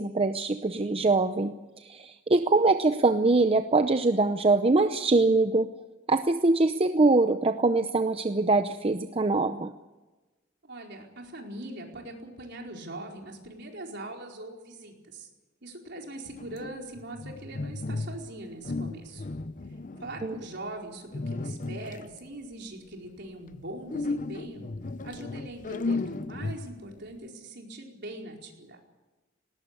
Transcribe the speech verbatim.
para esse tipo de jovem? E como é que a família pode ajudar um jovem mais tímido a se sentir seguro para começar uma atividade física nova? Olha, a família pode acompanhar o jovem nas primeiras aulas ou visitas. Isso traz mais segurança e mostra que ele não está sozinho nesse começo. Falar com o jovem sobre o que ele espera, sem exigir que ele tenha um bom desempenho, ajuda ele a entender que o mais importante é se sentir bem na atividade.